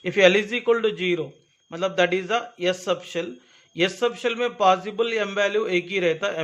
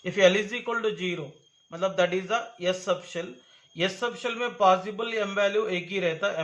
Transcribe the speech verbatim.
If L is equal to zero मतलब that is the S सब shell. S सब shell में possible m value एक ही रहता है,